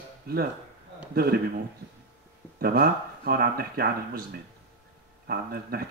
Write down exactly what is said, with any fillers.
لا دغري بيموت. تمام؟ هون عم نحكي عن المزمن، عم نحكي